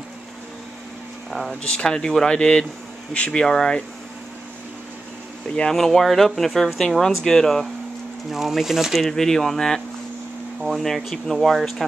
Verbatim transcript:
Uh, just kind of do what I did. You should be alright. But yeah, I'm going to wire it up, and if everything runs good, uh, you know, I'll make an updated video on that. All in there, keeping the wires kind of